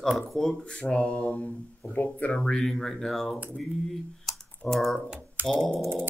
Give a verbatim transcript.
A quote from a book that I'm reading right now. We are all